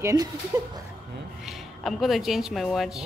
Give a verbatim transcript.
Again. Hmm? I'm gonna change my watch.